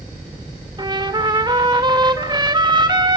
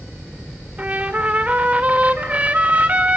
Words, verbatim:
(no speech)